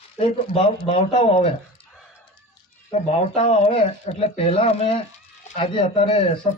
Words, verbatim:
એક બાવટાઓ આવે તો બાવટાઓ આવે એટલે પહેલાં અમે આજે અત્યારે